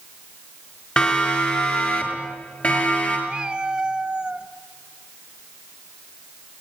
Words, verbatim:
(no speech)